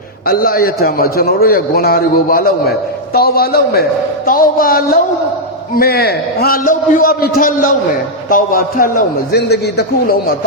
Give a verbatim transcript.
Allah ya tama channel ya gona rigo ba law me tawba law me tawba law me ha law biwa bi thal law me tawba thal law me zindagi takhu law ma